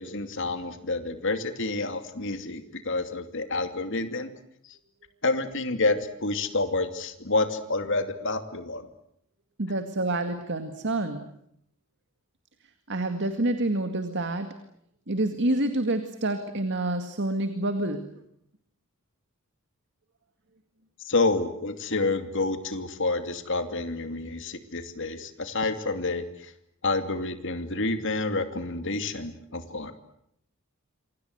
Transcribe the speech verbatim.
losing some of the diversity of music because of the algorithm. Everything gets pushed towards what's already popular. That's a valid concern. I have definitely noticed that it is easy to get stuck in a sonic bubble. So, what's your go-to for discovering new music these days, aside from the algorithm-driven recommendation, of course?